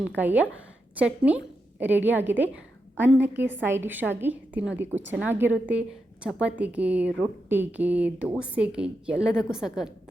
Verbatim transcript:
ಮೆಣಸಿನಕಾಯಿಯ ಚಟ್ನಿ ರೆಡಿಯಾಗಿದೆ. ಅನ್ನಕ್ಕೆ ಸೈಡ್ ಡಿಶ್ ಆಗಿ ತಿನ್ನೋದಕ್ಕೂ ಚೆನ್ನಾಗಿರುತ್ತೆ. ಚಪಾತಿಗೆ, ರೊಟ್ಟಿಗೆ, ದೋಸೆಗೆ ಎಲ್ಲದಕ್ಕೂ ಸಖತ್